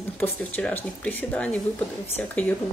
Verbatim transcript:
после вчерашних приседаний, выпадов и всякой ерунды.